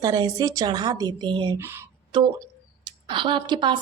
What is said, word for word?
तरह से चढ़ा देते हैं। तो अब आपके पास